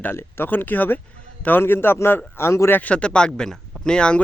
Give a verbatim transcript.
ডালে, তখন কি হবে, তখন কিন্তু আপনার আঙ্গুর একসাথে পাকবে না। আপনি আঙ্গুর